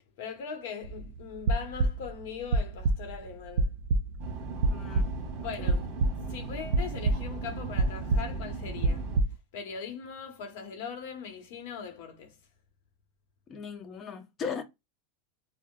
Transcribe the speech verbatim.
Pero creo que va más conmigo el pastor alemán. Mm. Bueno, si pudieras elegir un campo para trabajar, ¿cuál sería? ¿Periodismo, fuerzas del orden, medicina o deportes? Ninguno.